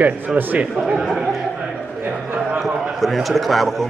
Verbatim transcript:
Okay, so let's see it. Put it into the clavicle.